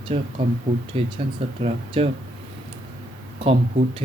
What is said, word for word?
Computation Structure Computation